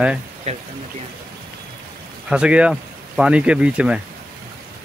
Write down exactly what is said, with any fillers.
फंस गया पानी के बीच में।